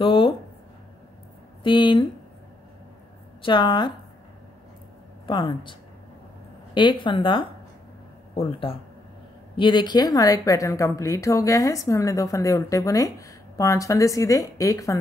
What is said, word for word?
दो, तीन, चार, पाँच, एक फंदा उल्टा। ये देखिए हमारा एक पैटर्न कंप्लीट हो गया है। इसमें हमने दो फंदे उल्टे बुने, पांच फंदे सीधे, एक फंदा